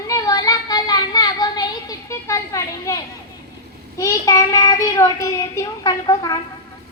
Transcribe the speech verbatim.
बोला कल आना, वो मेरी चिट्ठी कल पढ़ेंगे। ठीक है, मैं अभी रोटी देती हूँ, कल को खाना